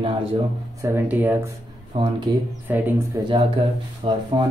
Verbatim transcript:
जो seventy x phone की settings पे जाकर और फ़ोन